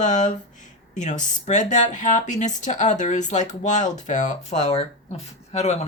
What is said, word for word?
love, you know, spread that happiness to others like a wildflower. How do I want to